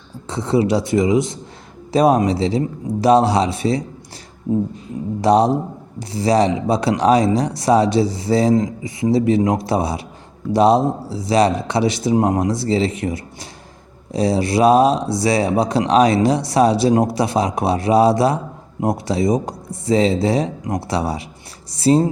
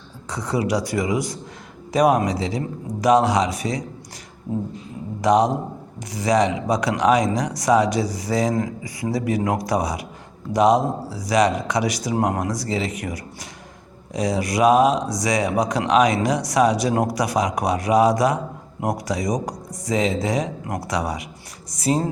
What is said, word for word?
kıkırdatıyoruz. Devam edelim. Dal harfi. Dal, zel. Bakın aynı. Sadece z'nin üstünde bir nokta var. Dal, zel. Karıştırmamanız gerekiyor. E, ra, z. Bakın aynı. Sadece nokta farkı var. Ra'da nokta yok. Z'de nokta var. Sin